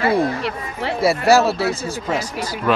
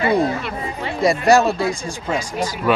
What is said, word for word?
food that validates his presence. Right.